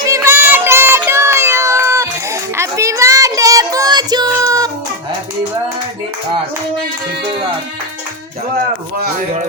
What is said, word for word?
Happy birthday to you. Happy birthday Puchu. Happy birthday. Wah, wah.